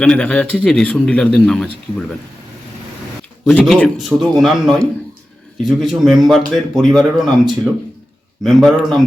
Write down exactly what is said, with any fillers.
এখানে দেখা যাচ্ছে যে রেশন ডিলারদের নাম আছে, কি বলবেন? শুধু ওনার নয়, কিছু কিছু মেম্বারদের পরিবারেরও নাম ছিল, মেম্বারেরও নাম